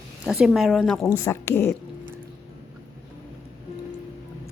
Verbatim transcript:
Kasi mayroon akong sakit.